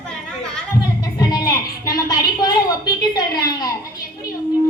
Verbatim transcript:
வாழைப்பழத்தை சொல்லல, நம்ம படிப்போட ஒப்பிட்டு சொல்றாங்க. அது எப்படி ஒப்பிட்டு?